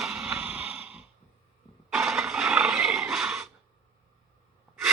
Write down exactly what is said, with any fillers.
(no speech)